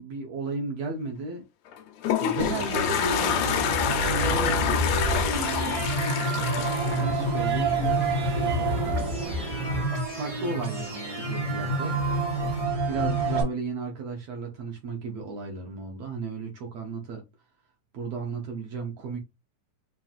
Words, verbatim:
bir olayım gelmedi. Farklı olaylar. Biraz daha böyle yeni arkadaşlarla tanışma gibi olaylarım oldu. Hani öyle çok anlata burada anlatabileceğim komik